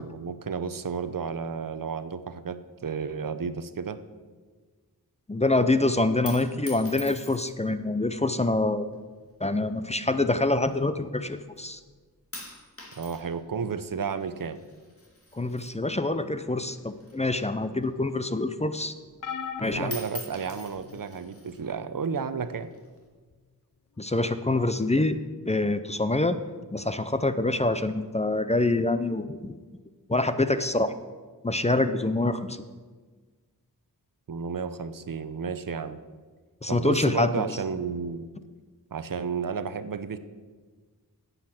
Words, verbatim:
ممكن ابص برضو على لو عندكم حاجات آه، اديداس كده. عندنا اديداس وعندنا نايكي وعندنا اير فورس كمان. يعني اير فورس انا يعني ما فيش حد دخلها لحد دلوقتي ما جابش اير فورس. اه حلو، الكونفرس ده عامل كام؟ كونفرس يا باشا، بقول لك اير فورس. طب ماشي يا عم، هتجيب الكونفرس والاير فورس؟ يا ماشي يا عم عم. انا بسأل يا عم، انا قلت لك هجيب ال- قول لي عامله كام. بص يا باشا، الكونفرس دي آه، تسعمية. بس عشان خاطرك يا باشا، عشان انت جاي يعني و... وانا حبيتك الصراحه، مشيها لك ب تمنمية وخمسين. تمنمية وخمسين ماشي يا عم. بس ما طب تقولش بص لحد برضو بس. عشان عشان انا بحب اجيب